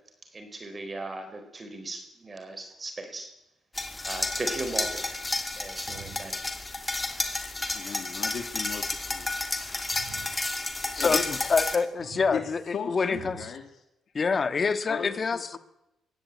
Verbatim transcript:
into the, uh, the two D uh, space uh, to feel more better. So uh, uh, yeah, it's it, so when it comes, guys. yeah, it has it has